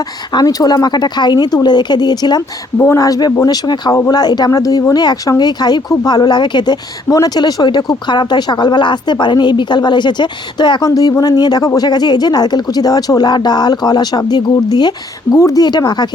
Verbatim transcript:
আমি ছোলা মাখাটা খাইনি, তুলে রেখে দিয়েছিলাম। বোন আসবে, বোনের সঙ্গে খাবো বলে এটা আমরা দুই বোনে একসঙ্গেই খাই, খুব ভালো লাগে খেতে। বোনের ছেলের শরীরটা খুব খারাপ, তাই সকালবেলা আসতে পারেনি, এই বিকালবেলা এসেছে। তো এখন দুই বোনে নিয়ে দেখো বসে গেছি। এই যে নারকেল কুচি দেওয়া ছোলা, ডাল, কলা সব দিয়ে গুড় দিয়ে গুড় দিয়ে এটা মাখা